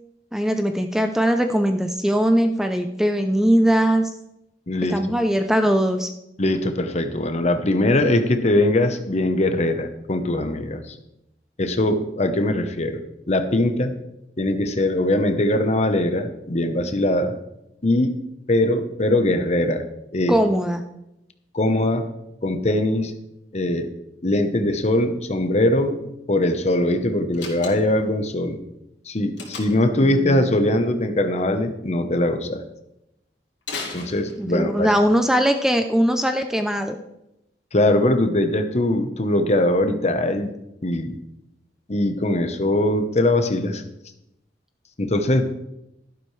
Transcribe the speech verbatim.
Imagínate, me tienes que dar todas las recomendaciones para ir prevenidas. Estamos Listo. abiertas a todos. Listo, perfecto. Bueno, la primera es que te vengas bien guerrera con tus amigas. ¿Eso a qué me refiero? La pinta tiene que ser obviamente carnavalera, bien vacilada, y, pero, pero guerrera. Eh, Cómoda. cómoda, con tenis, eh, lentes de sol, sombrero por el sol, ¿viste? Porque lo que vas a llevar es buen sol. Si, si no estuviste asoleándote en carnavales, no te la gozaste. Entonces, Ok, bueno, o sea, uno sale que, uno sale quemado. claro, pero tú te echas tu, tu bloqueador y tal, y, y con eso te la vacilas. Entonces,